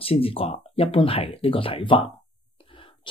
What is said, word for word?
先至講，一般係呢個睇法。